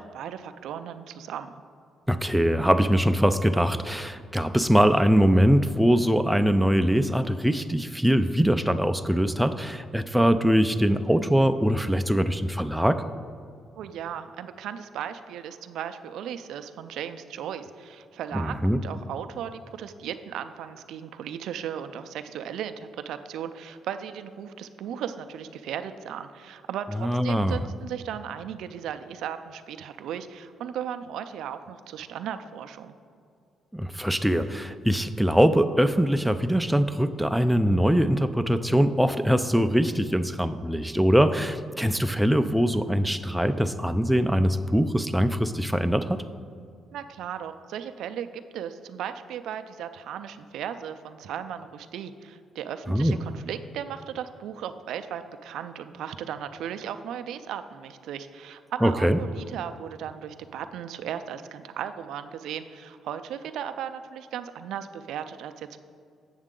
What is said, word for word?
beide Faktoren dann zusammen. Okay, habe ich mir schon fast gedacht. Gab es mal einen Moment, wo so eine neue Lesart richtig viel Widerstand ausgelöst hat, etwa durch den Autor oder vielleicht sogar durch den Verlag? Oh ja, ein bekanntes Beispiel ist zum Beispiel Ulysses von James Joyce. Verlag und Mhm. auch Autor, die protestierten anfangs gegen politische und auch sexuelle Interpretation, weil sie den Ruf des Buches natürlich gefährdet sahen. Aber trotzdem Ah, setzten sich dann einige dieser Lesarten später durch und gehören heute ja auch noch zur Standardforschung. verstehe. Ich glaube, öffentlicher Widerstand rückte eine neue Interpretation oft erst so richtig ins Rampenlicht, oder? Kennst du Fälle, wo so ein Streit das Ansehen eines Buches langfristig verändert hat? Na klar doch, solche Fälle gibt es, zum Beispiel bei die satanischen Verse von Salman Rushdie. Der öffentliche Oh. Konflikt, der machte das Buch auch weltweit bekannt und brachte dann natürlich auch neue Lesarten mit sich. Aber auch Okay. Lolita wurde dann durch Debatten zuerst als Skandalroman gesehen. Heute wird er aber natürlich ganz anders bewertet als jetzt